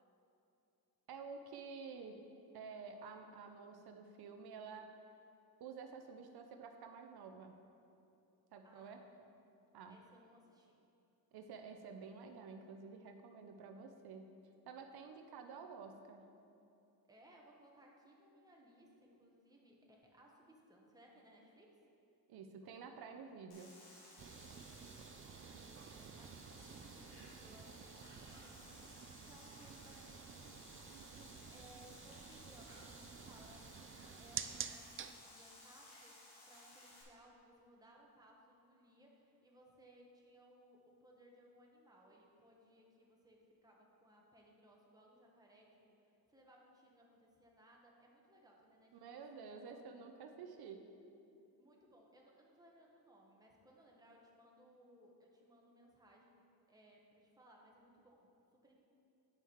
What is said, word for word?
É o que é, a, a moça do filme, ela usa essa substância pra ficar mais nova. Sabe qual é? Ah, Ah, esse eu não assisti. esse é, esse é bem legal, inclusive recomendo pra você. Tava até indicado ao Oscar. É, eu vou colocar aqui na minha lista, inclusive, é A Substância. É, tem na Netflix? Isso, tem na Prime Video. Eu assisti. Então, é, esse filme fala, é um para um policial que você rodava um passo, engolia e você tinha o, o poder de algum animal. Ele podia que você ficava com a pele grossa igual do jacaré, tipo, você levava um tiro, não acontecia nada. É muito legal, tá vendo? Meu Deus, esse eu nunca assisti. Muito bom. Eu, não- eu não tô lembrando o nome, mas quando eu lembrar, eu te mando, eu te mando mensagem é, pra te falar, mas é muito bom. Super indico.